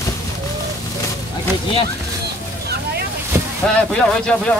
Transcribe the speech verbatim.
还可以接。哎，不要回家，不要。